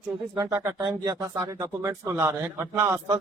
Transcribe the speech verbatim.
चौबीस घंटा का टाइम दिया था, सारे डॉक्यूमेंट्स को ला रहे हैं। घटना स्थल